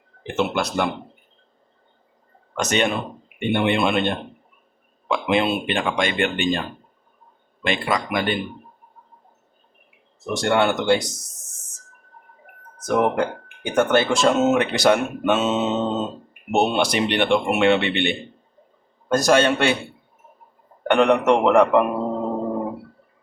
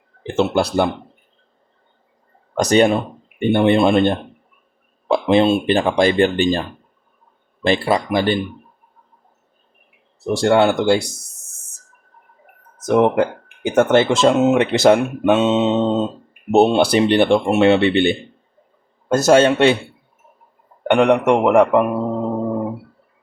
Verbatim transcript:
itong flash lamp. Kasi ano, tingnan mo yung ano niya, mo yung pinaka-fiber din niya. May crack na din. So, sira na to guys. So, itatry ko siyang requestan ng buong assembly na to kung may mabibili. Kasi sayang to eh. Ano lang to, wala pang